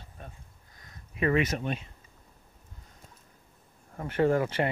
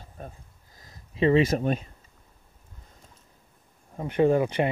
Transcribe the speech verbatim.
uh, here recently. I'm sure that'll change.